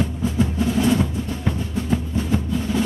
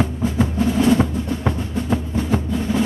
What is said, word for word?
(no speech)